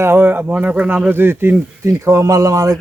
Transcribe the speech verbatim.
মনে করেন আমরা যদি তিন তিন খাওয়া মারলাম আর